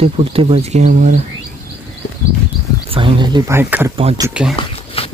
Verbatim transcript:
फुटते फुटते बच गया हमारा। फाइनली भाई घर पहुंच चुके हैं।